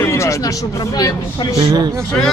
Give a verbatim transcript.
Видишь нашу проблему, хорошо.